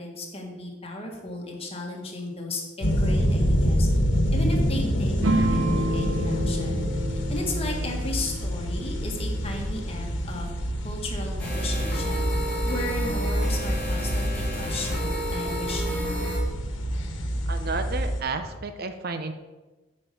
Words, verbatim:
can be powerful in challenging those ingrained ideas, even if they take time to gain traction. And it's like every story is a tiny act of cultural negotiation, where norms are constantly questioned and reshaped. Another aspect I find